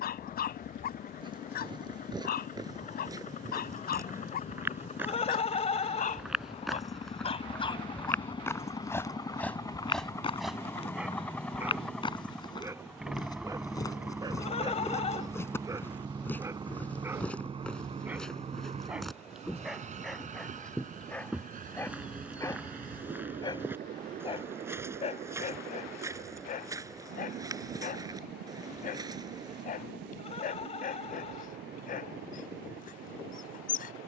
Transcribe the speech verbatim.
(no speech)